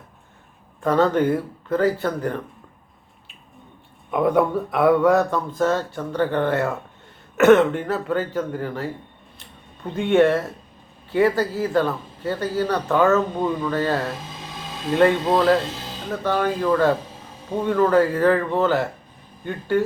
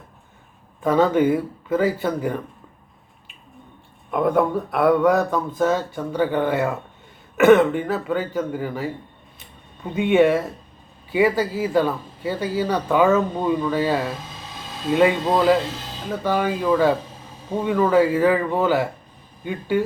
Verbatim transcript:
தனது பிறைச்சந்திரன் அவதம் அவதம்ச சந்திரகலையா அப்படின்னா பிறைச்சந்திரனை புதிய கேதகி தளம், கேதகின்னா தாழம்பூவினுடைய இலை போல இல்லை தாழங்கியோட பூவினோட இதழ் போல இட்டு